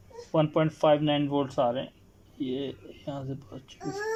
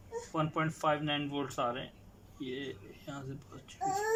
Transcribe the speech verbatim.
one point five nine volts आ रहे हैं, ये यहाँ से